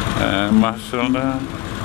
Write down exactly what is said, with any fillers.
Mahsulnya